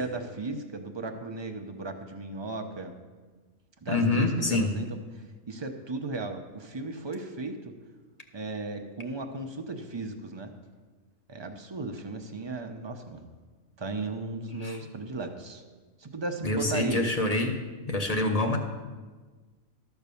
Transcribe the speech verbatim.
da física, do buraco negro, do buraco de minhoca, das uhum, leis que se apresentam, isso é tudo real. O filme foi feito é, com a consulta de físicos, né? É absurdo, o filme assim é... Nossa, mano, tá em um dos meus prediletos. Se pudesse Eu botar sei, eu aí... chorei. Eu chorei igual uma